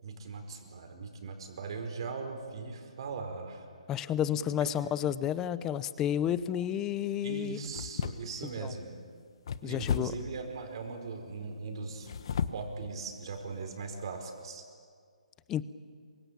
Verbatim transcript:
Miki Matsubara. Miki Matsubara eu já ouvi falar. Acho que uma das músicas mais famosas dela é aquela Stay With Me. Isso, isso então, mesmo. Já chegou. Inclusive é, uma, é uma do, um, um dos pops japoneses mais clássicos.